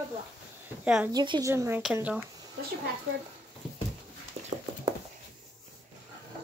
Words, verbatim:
Yeah, you can use my Kindle. What's your password?